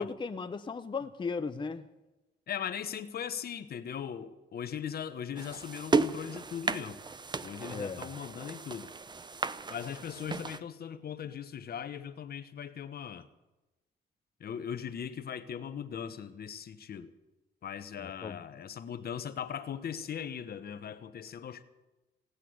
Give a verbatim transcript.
quem manda são os banqueiros, né? É, mas nem sempre foi assim, entendeu? Hoje eles, hoje eles assumiram o controle de tudo mesmo. Hoje eles é. já estão mandando em tudo. Mas as pessoas também estão se dando conta disso já e eventualmente vai ter uma... Eu, eu diria que vai ter uma mudança nesse sentido. Mas uh, essa mudança tá para acontecer ainda, né? Vai acontecendo aos